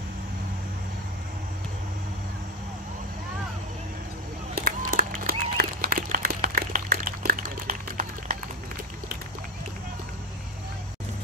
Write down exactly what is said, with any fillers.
(no speech)